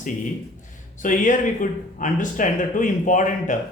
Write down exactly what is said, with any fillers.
See, so here we could understand the two important